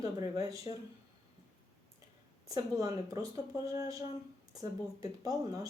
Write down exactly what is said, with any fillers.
Добрий вечір. Це була не просто пожежа, це був підпал нашої